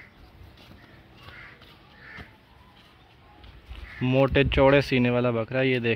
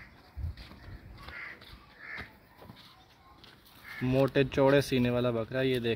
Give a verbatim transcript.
मोटे चौड़े सीने वाला बकरा, ये देख